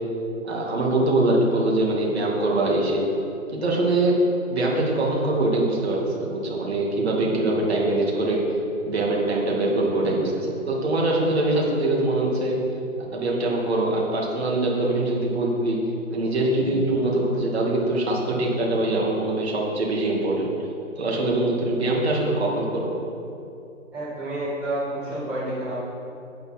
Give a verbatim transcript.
আহ, আমার বন্ধু বললো আর কি, বললো যে মানে ব্যায়াম করবা এই সেই। কিন্তু আসলে ব্যায়ামটা যে কখন করবো ওইটাই বুঝতে পারতেছি না, বুঝছো? মানে কিভাবে কিভাবে টাইম ম্যানেজ করে ব্যায়ামের টাইমটা বের করবো ওটাই বুঝতেছি না। তো তোমার আসলে রবি স্বাস্থ্য দেখে তো মনে হচ্ছে আহ, ব্যায়াম ট্যায়াম করো। আর পার্সোনাল ডেভেলপমেন্ট যদি বলি, নিজের যদি একটু উন্নত করতে চাই, তাহলে কিন্তু স্বাস্থ্য ঠিক রাখাটাই আমার মনে হয় সবচেয়ে বেশি ইম্পর্টেন্ট। তো আসলে বন্ধু, তুমি ব্যায়ামটা আসলে কখন করো? হ্যাঁ, তুমি একটা ক্রুশিয়াল পয়েন্ট এখানে